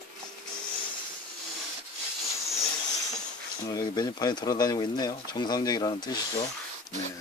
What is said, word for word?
어, 여기 메뉴판이 돌아다니고 있네요. 정상적이라는 뜻이죠. 네,